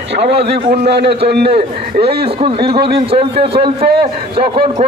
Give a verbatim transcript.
সামাজিক উন্নয়নের জন্য এই স্কুল দীর্ঘদিন চলতে চলতে যখন